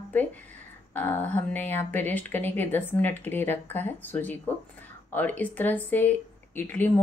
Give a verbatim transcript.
पे आ, हमने यहाँ पे रेस्ट करने के लिए दस मिनट के लिए रखा है सूजी को। और इस तरह से इडली